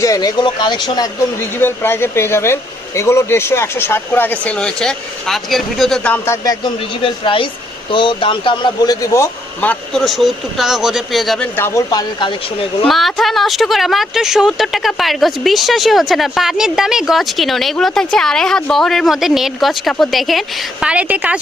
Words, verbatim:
এগুলো কালেকশন একদম রিজনেবল প্রাইসে পেয়ে যাবেন। এগুলো দেড়শো একশো ষাট করে আগে সেল হয়েছে, আজকের ভিডিওতে দাম থাকবে একদম রিজনেবল প্রাইস। তো দামটা আমরা বলে দিব, মাত্র সত্তর টাকা গজে পেয়ে যাবেন ডাবল পাড়ের কালেকশন। এগুলো মাথা নষ্ট করা মাত্র সত্তর টাকা পার গজ, বিশ্বাসই হচ্ছে না। পানির দামে গজ কিনুন। এগুলো থাকছে আড়াই হাত বহরের মধ্যে নেট গজ কাপড়, দেখেন পাড়েতে কাজ